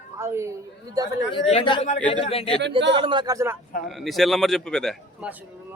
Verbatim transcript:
నీ cell number చెప్పు పెద్ద.